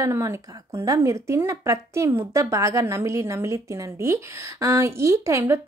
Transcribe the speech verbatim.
అని కాకుండా మీరు తిన్న ప్రతి ముద్ద బాగా నమిలి నమిలి తినండి. ఈ టైంలో